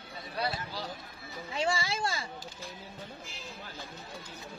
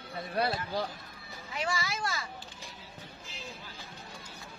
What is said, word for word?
خلي بالك بقى. ايوه ايوه